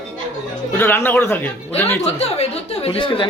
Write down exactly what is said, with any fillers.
ওটা রান্না করে থাকে, ওটা নিয়ে ধরতে হবে ধরতে হবে পুলিশকে